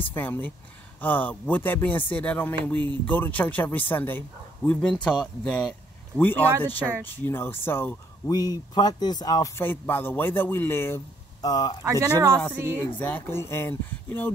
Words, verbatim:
family. Uh, with that being said, that don't mean we go to church every Sunday. We've been taught that we, we are, are the, the church, church, you know. So we practice our faith by the way that we live, uh, our the generosity, generosity, exactly, and you know.